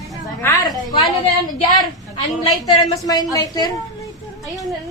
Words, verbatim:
Ar, kuha na rin, Jar. Ang lighter, mas may lighter. Ayun,